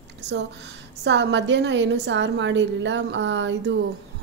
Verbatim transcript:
So ಸಾ ಮಧ್ಯಾಹ್ನ ಏನು ಸಾರು ಮಾಡಿರಲಿಲ್ಲ. ಇದು